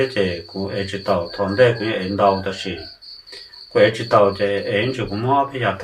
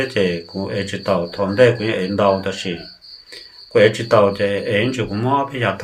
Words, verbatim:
这个一直到团队个引导的是，个一直到这引就个马皮下。